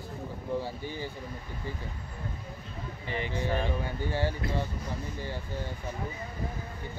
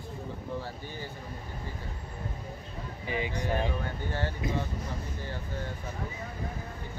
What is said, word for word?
Lo bendiga y se lo multiplique. Exacto. Que lo bendiga a él y toda su familia y hace salud.